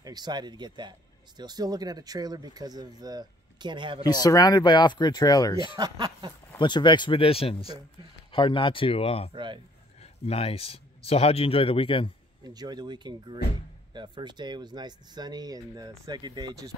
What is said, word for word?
excited to get that. Still, still looking at a trailer because of the can't have it. He's all. surrounded by off-grid trailers. Yeah. Bunch of expeditions. Hard not to, huh? Right. Nice. So, how'd you enjoy the weekend? Enjoyed the weekend great. Uh, first day was nice and sunny, and the second day just